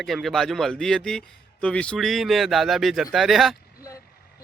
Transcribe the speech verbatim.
કેમ કે બાજુમાં હલ્દી હતી તો વિસુડી ને દાદા બે જતા રહ્યા